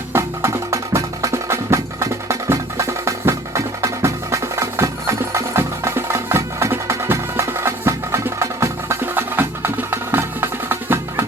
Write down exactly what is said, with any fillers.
(no speech)